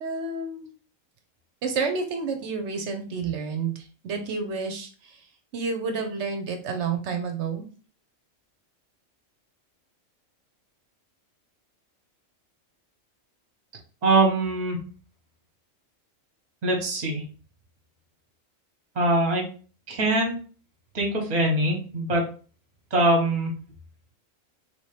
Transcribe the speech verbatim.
Um, is there anything that you recently learned that you wish you would have learned it a long time ago? Um, let's see. Uh, I can't think of any, but um,